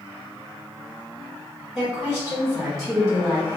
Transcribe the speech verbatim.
Their questions are too delightful.